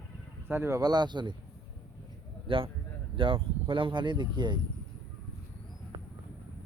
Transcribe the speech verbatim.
সানিবা ভালো আছো নি? যাও যাও কইলাম খালি দেখি আই।